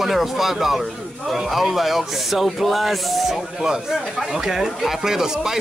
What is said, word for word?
One there was five dollars. So I was like, okay. So plus. So plus. Okay. I played the spice.